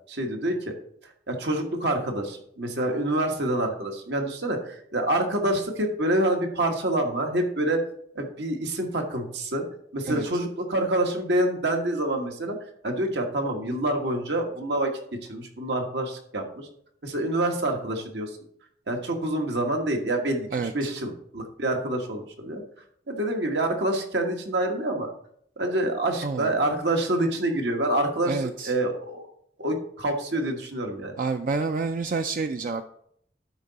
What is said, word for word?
Şey de diyor ki ya çocukluk arkadaşım. Mesela üniversiteden arkadaşım. Yani düşünsene ya arkadaşlık hep böyle hani bir parçalanma. Hep böyle e, bir isim takıntısı. Mesela Evet. çocukluk arkadaşım den- dendiği zaman mesela ya diyor ki ya tamam yıllar boyunca bununla vakit geçirmiş. Bununla arkadaşlık yapmış. Mesela üniversite arkadaşı diyorsun. Yani çok uzun bir zaman değil. Ya belli ki üç Evet. beş yıllık bir arkadaş olmuş oluyor. Ya dediğim gibi ya arkadaşlık kendi içinde ayrılıyor ama bence aşk da Ama arkadaşlığın içine giriyor. Ben arkadaşlık evet. e, o kapsıyor diye düşünüyorum yani. Abi ben, ben mesela şey diyeceğim.